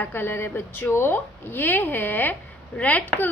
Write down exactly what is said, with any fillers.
Colour है बच्चों, ये है रेड कलर।